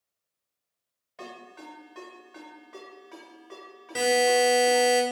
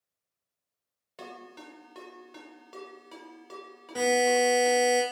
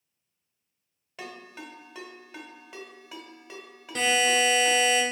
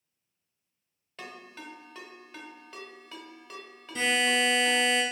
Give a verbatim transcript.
(no speech)